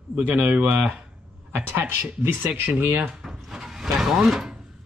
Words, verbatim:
we're going to uh, attach this section here back on.